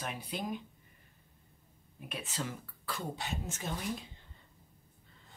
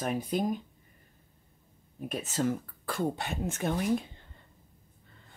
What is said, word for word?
own thing and get some cool patterns going.